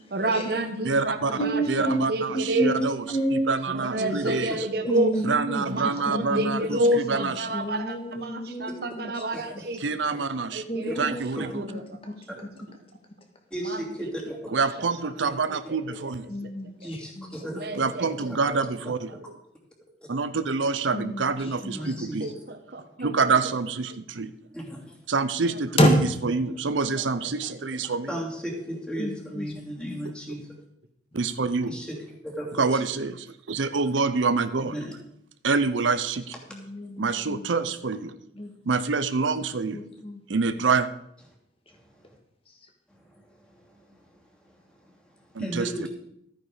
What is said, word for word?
Beraba, berabana, shadows, ibranana, scribes, brana, brana, brana, kuskribanash, kinamanash. Thank you, Holy Ghost. We have come to tabernacle before you. We have come to gather before you. And unto the Lord shall the gathering of his people be. Look at that Psalm sixty-three. Psalm sixty-three is for you. Somebody say Psalm sixty-three is for me. Psalm sixty-three is for me in the name of Jesus. It's for you. Look at what it says. It says, oh God, you are my God. Early will I seek you. My soul thirsts for you. My flesh longs for you in a dry and tested.